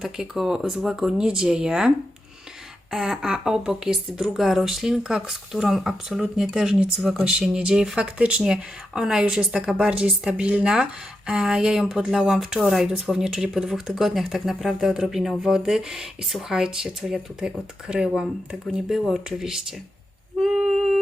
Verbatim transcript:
takiego złego nie dzieje. A obok jest druga roślinka, z którą absolutnie też nic złego się nie dzieje. Faktycznie ona już jest taka bardziej stabilna. Ja ją podlałam wczoraj dosłownie, czyli po dwóch tygodniach tak naprawdę odrobiną wody. I słuchajcie, co ja tutaj odkryłam. Tego nie było oczywiście.